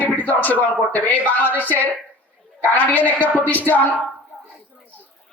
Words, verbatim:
অংশগ্রহণ করতে হবে। এই বাংলাদেশের কানাডিয়ান একটা প্রতিষ্ঠান